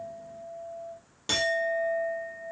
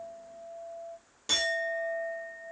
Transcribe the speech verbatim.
(no speech)